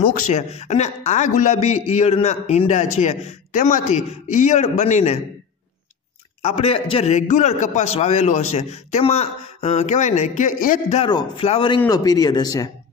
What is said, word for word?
મૂકશે અને આ ગુલાબી ઈયળના ઈંડા છે તેમાંથી ઈયળ બનીને આપણે જે રેગ્યુલર કપાસ વાવેલો હશે તેમાં કહેવાય ને કે એક ધારો ફ્લાવરિંગનો પીરિયડ હશે।